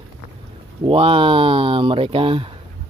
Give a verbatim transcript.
Wah, mereka